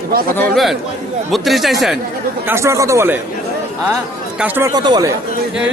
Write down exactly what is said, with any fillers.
কথা বলবেন? বত্রিশ চাইছেন, কাস্টমার কত বলে? হ্যাঁ, কাস্টমার কত বলে?